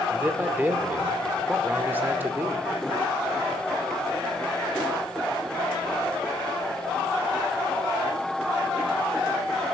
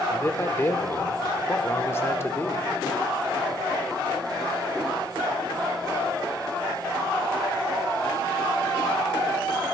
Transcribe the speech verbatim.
And if I did, what wrong is that to do?